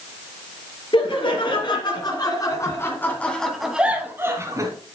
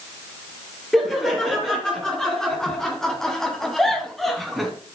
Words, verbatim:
(no speech)